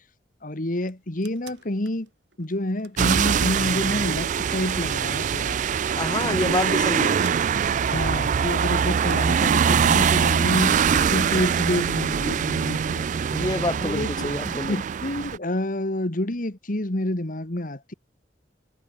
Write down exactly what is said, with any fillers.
और ये ये ना कहीं जो है कहीं न कहीं मुझे ना लत टाइप लग रहा है थोड़ा। हाँ, ये बात भी सही है। हाँ, कि अगर ऐसे चलाने चलाते रहेंगे तो बाद में फिर से एक डेढ़ घंटे लग जाएँगे। ये बात तो तो बिल्कुल सही आप बोले। इससे अ, जुड़ी एक चीज़ मेरे दिमाग में आती